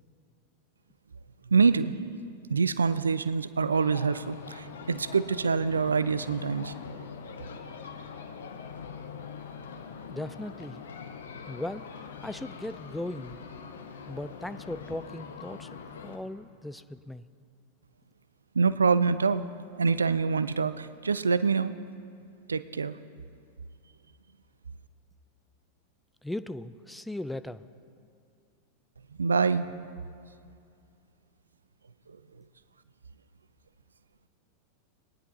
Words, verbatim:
Me too. These conversations are always helpful. It's good to challenge our ideas sometimes. Definitely. Well, I should get going, but thanks for talking thoughts all this with me. No problem at all. Anytime you want to talk, just let me know. Take care. You too. See you later. Bye.